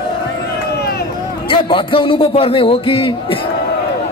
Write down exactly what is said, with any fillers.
ये भत्काउनु पो पर्ने हो कि